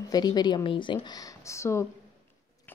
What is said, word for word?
very very amazing. So